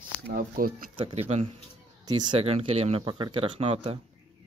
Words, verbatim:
नाव को तकरीबन तीस सेकंड के लिए हमने पकड़ के रखना होता है।